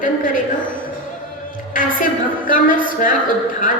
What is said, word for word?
करेगा। ऐसे भक्त का मैं स्वयं उद्धार